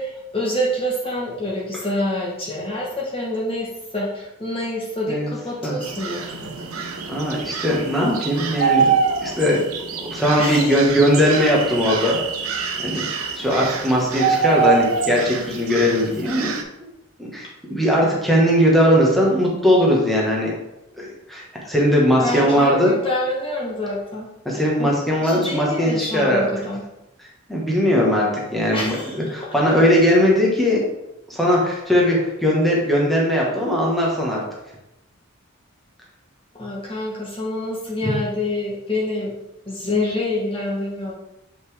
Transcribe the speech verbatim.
Özellikle sen böyle güzelce her seferinde neyse neyse diye kapatıyorsun. Aa işte ne yapayım yani işte sana bir gö gönderme yaptım orada. Yani şu artık maskeyi çıkar da hani gerçek yüzünü görelim diye. Bir artık kendin gibi davranırsan mutlu oluruz yani hani. Senin de masken vardı. Davranıyorum zaten. Senin masken vardı, şu maskeni çıkar artık. Bilmiyorum artık yani. Bana öyle gelmedi ki sana şöyle bir gönder gönderme yaptım ama anlarsan artık. Aa, kanka sana nasıl geldi benim zerre ilgilenmiyor.